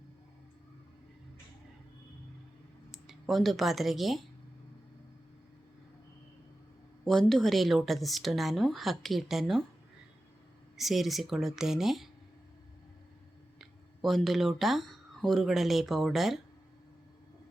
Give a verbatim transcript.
ಒಂದು ಪಾತ್ರೆಗೆ ಒಂದೂವರೆ ಲೋಟದಷ್ಟು ನಾನು ಅಕ್ಕಿ ಹಿಟ್ಟನ್ನು ಸೇರಿಸಿಕೊಳ್ಳುತ್ತೇನೆ. ಒಂದು ಲೋಟ ಹುರುಗಡಲೆ ಪೌಡರ್,